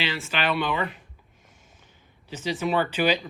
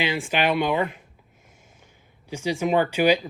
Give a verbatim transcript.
hand style mower. Just did some work to it,